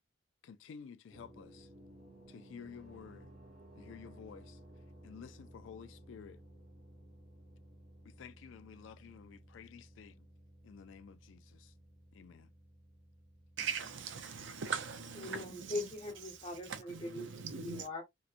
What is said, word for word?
Continue to help us to hear your word, to hear your voice, and listen for Holy Spirit. We thank you and we love you and we pray these things in the name of Jesus. Amen. Amen. Thank you, Heavenly Father, for the good news of who you are.